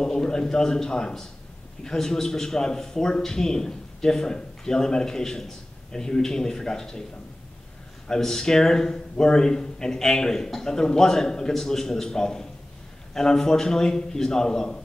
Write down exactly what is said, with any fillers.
over a dozen times because he was prescribed fourteen different daily medications and he routinely forgot to take them. I was scared, worried, and angry that there wasn't a good solution to this problem. And unfortunately, he's not alone.